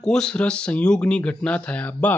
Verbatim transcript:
કોષરસ સંયોગની ઘટના થયા બાદ